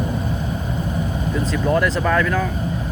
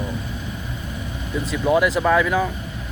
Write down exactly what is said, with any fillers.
ขึ้นสิบล้อได้สบายพี่น้อง